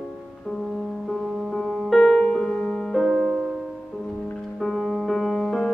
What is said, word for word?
(no speech)